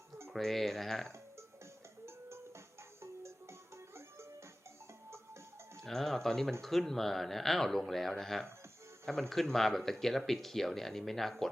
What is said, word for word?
โอเคนะฮะอ้าวตอนนี้มันขึ้นมานะอ้าวลงแล้วนะฮะถ้ามันขึ้นมาแบบตะเกียบแล้วปิดเขียวเนี่ยอันนี้ไม่น่ากด